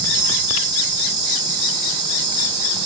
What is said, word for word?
(no speech)